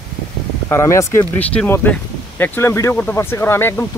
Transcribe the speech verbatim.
আর আমি আজকে বৃষ্টির মধ্যে অ্যাকচুয়ালি আমি ভিডিও করতে পারছি কারণ আমি একদম